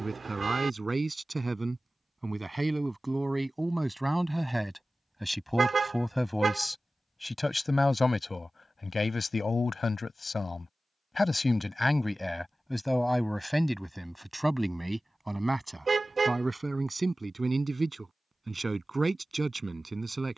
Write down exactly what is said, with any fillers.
with her eyes raised to heaven, and with a halo of glory almost round her head, as she poured forth her voice, she touched the mousometor and gave us the old hundredth psalm. Had assumed an angry air, as though I were offended with him for troubling me on a matter by referring simply to an individual, and showed great judgment in the selection.